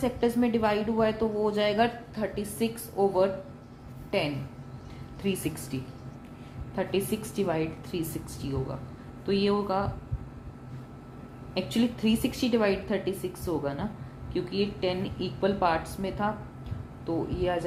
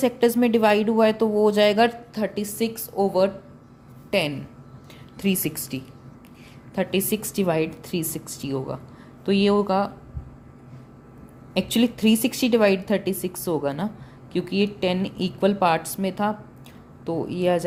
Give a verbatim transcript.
Sectors में divide हुआ है तो वो हो जाएगा thirty six over ten, three sixty, thirty six divide three sixty होगा। तो ये होगा actually three sixty divide thirty six होगा ना, क्योंकि ये टेन इक्वल पार्ट्स में था, तो ये आ